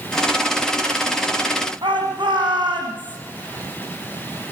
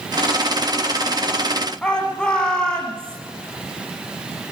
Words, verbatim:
(no speech)